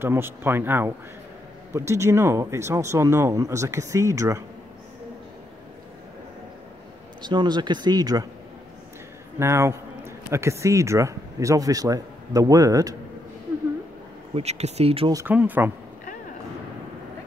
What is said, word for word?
I must point out. But did you know it's also known as a cathedra? It's known as a cathedra. Now, a cathedra is obviously the word mm-hmm. which cathedrals come from.